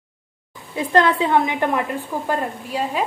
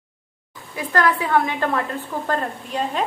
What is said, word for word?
इस तरह से हमने टमाटर्स को ऊपर रख दिया है